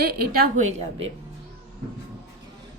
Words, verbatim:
এটা হয়ে যাবে।